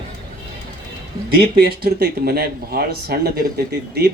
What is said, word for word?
ದೀಪ ಎಷ್ಟಿರ್ತೈತಿ ಮನ್ಯಾಗ ಭಾಳ ಸಣ್ಣದಿರ್ತೈತಿ. ದೀಪ